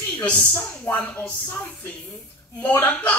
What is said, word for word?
see someone or something more than God.